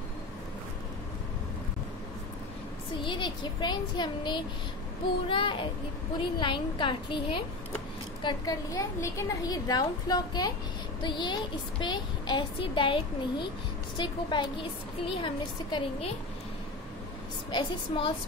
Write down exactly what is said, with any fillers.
सो so, ये देखिए friends, हमने पूरा पूरी लाइन काट ली है, कट कर लिया। लेकिन ये राउंड फ्लॉक है तो ये इस पे ऐसी डायरेक्ट नहीं स्टिक हो पाएगी, इसके लिए हम इससे करेंगे ऐसे स्मॉल